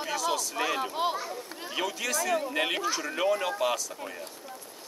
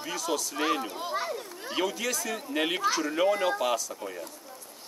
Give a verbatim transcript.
Viso slėnių. Jautiesi nelyg Čiurlionio pasakoje.